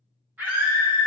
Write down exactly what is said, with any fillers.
(no speech)